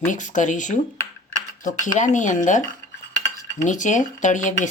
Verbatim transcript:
Mix કરીશું. તો ખીરાની અંદર નીચે તળિયે